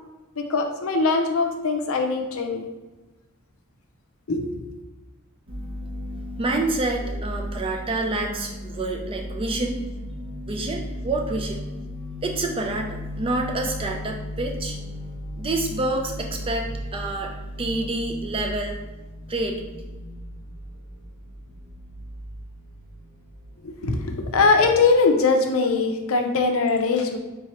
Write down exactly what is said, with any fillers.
because my lunchbox thinks I need training. Man said uh, paratha lacks vi- like vision. Vision? What vision? It's a paratha, not a startup pitch. This box expect a T D level creativity. Uh, it even judged me container arrangement.